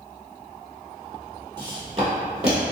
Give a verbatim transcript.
(no speech)